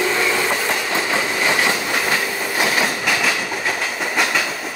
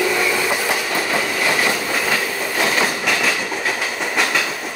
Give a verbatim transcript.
(no speech)